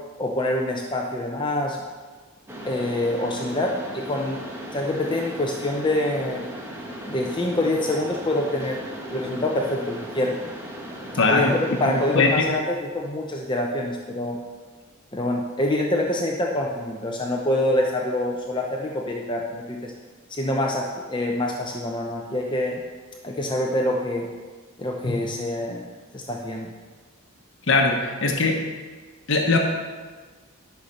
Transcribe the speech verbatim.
o poner un espacio de más eh, o similar, y con ChatGPT en cuestión de, de cinco o diez segundos puedo obtener el resultado perfecto que quiero. Vale. Para códigos más grandes necesito muchas iteraciones, pero, pero bueno, evidentemente se necesita el conocimiento, o sea, no puedo dejarlo solo hacerlo y copiar y pegar, como tú dices, siendo más, eh, más pasivo, no, no, aquí hay que, hay que saber de lo que, de lo que se, se está haciendo. Claro, es que lo,